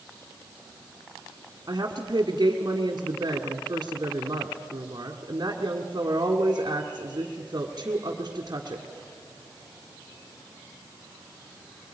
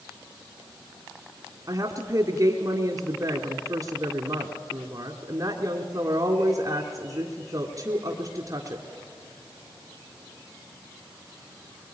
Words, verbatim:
I have to pay the gate money into the bank on the first of every month, he remarked, and that young feller always acts as if he felt too uppish to touch it.